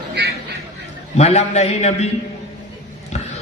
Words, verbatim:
malam lahir Nabi.